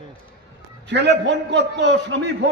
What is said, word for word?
ছেলে ফোন করতো, স্বামী ফোন